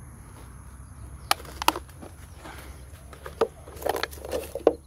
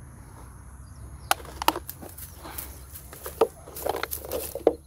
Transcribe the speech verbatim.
(no speech)